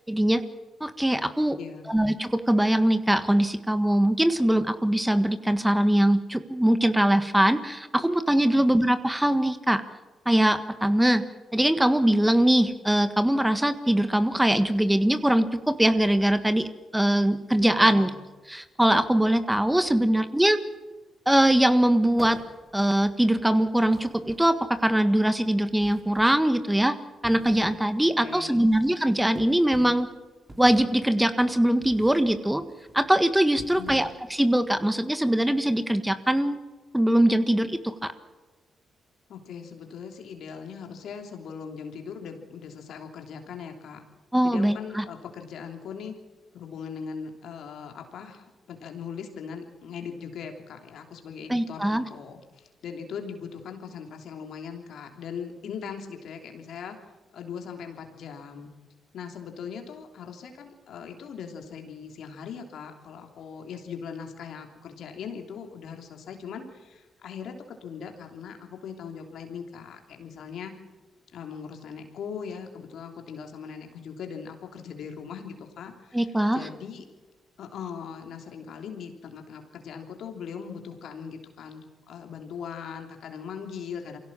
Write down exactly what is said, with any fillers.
Jadinya, oke aku, Iya. eee, cukup kebayang nih Kak kondisi kamu. Mungkin sebelum aku bisa berikan saran yang cu mungkin relevan, aku mau tanya dulu beberapa hal nih Kak. Kayak pertama, tadi kan kamu bilang nih, eee, kamu merasa tidur kamu kayak juga jadinya kurang cukup ya gara-gara tadi, eee, kerjaan gitu. Kalau aku boleh tahu sebenarnya, eee, yang membuat, eee, tidur kamu kurang cukup itu apakah karena durasi tidurnya yang kurang gitu ya, karena kerjaan tadi, atau Oke. sebenarnya kerjaan ini memang wajib dikerjakan sebelum tidur gitu, atau itu justru kayak fleksibel Kak? Maksudnya sebenarnya bisa dikerjakan sebelum jam tidur itu, Kak? Oke, sebetulnya sih idealnya harusnya sebelum jam tidur udah udah selesai aku kerjakan ya, Kak. Jadi Oh, aku kan, baiklah. eee, pekerjaanku nih berhubungan dengan, eee, apa, pen eee, nulis dengan ngedit juga ya, Kak, ya, aku sebagai editor Baiklah. gitu. Dan itu dibutuhkan konsentrasi yang lumayan, Kak, dan intens gitu ya, kayak misalnya, eee, dua sampai empat jam. Nah, sebetulnya tuh harusnya kan, eee, itu udah selesai di siang hari ya, Kak, kalau aku ya sejumlah naskah yang aku kerjain itu udah harus selesai, cuman akhirnya tuh ketunda karena aku punya tanggung jawab lain nih, Kak. Kayak misalnya, eee, mengurus nenekku ya, kebetulan aku tinggal sama nenekku juga dan aku kerja dari rumah gitu, Kak. Baiklah. Jadi heeh, nah seringkali di tengah-tengah pekerjaanku tuh beliau membutuhkan gitu kan, eee, bantuan, terkadang manggil, kadang